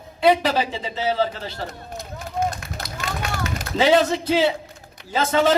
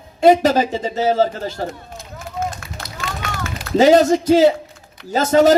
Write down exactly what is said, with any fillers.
etmemektedir değerli arkadaşlarım. Ne yazık ki yasaları